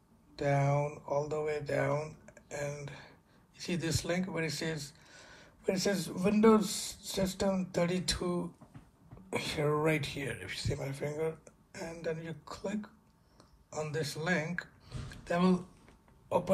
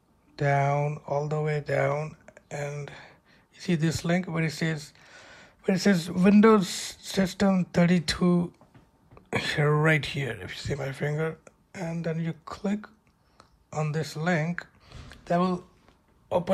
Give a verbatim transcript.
down, all the way down, and you see this link where it says where it says Windows System thirty-two here, right here, if you see my finger, and then you click on this link, that will